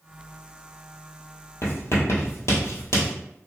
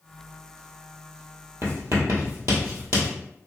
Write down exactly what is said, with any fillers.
(no speech)